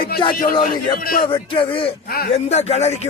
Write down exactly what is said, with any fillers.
சோழனை எப்ப வெற்றது, எந்த கலரிக்கு